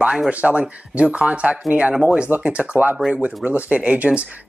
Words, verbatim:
buying or selling, do contact me. And I'm always looking to collaborate with real estate agents